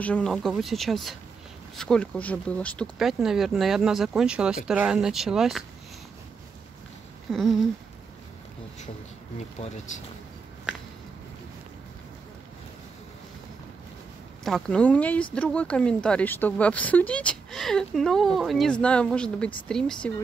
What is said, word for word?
Уже много. Вот сейчас сколько уже было? Штук пять, наверное. И одна закончилась, вторая началась. Угу. Не париться. Так, ну у меня есть другой комментарий, чтобы обсудить. Но Какой? Не знаю, может быть, стрим сегодня.